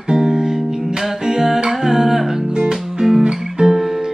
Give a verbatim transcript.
hingga tiada ragu.